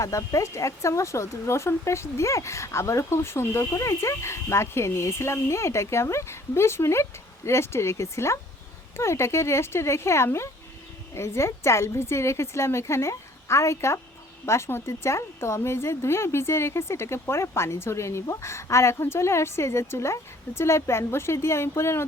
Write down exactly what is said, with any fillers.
আদা পেস্ট, এক চামচ রসুন পেস্ট দিয়ে আবারও খুব সুন্দর করে এই যে মাখিয়ে নিয়েছিলাম। নিয়ে এটাকে আমি বিশ মিনিট রেস্টে রেখেছিলাম। তো এটাকে রেস্টে রেখে আমি এই যে চাল ভিজিয়ে রেখেছিলাম এখানে আড়াই কাপ বাসমতি চাল। তো আমি এই যে ধুয়ে ভিজিয়ে রেখেছি, এটাকে পরে পানি ঝরিয়ে নিব। আর এখন চলে আসছি এই যে চুলায় চুলায় প্যান বসিয়ে দিয়ে আমি পরিমাণ